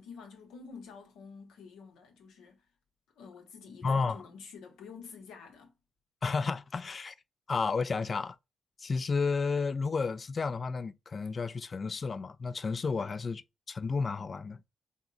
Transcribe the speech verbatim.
地方就是公共交通可以用的，就是呃我自己一个人就哦，能去的，不用自驾的。啊，我想想啊，其实如果是这样的话，那你可能就要去城市了嘛。那城市我还是成都蛮好玩的。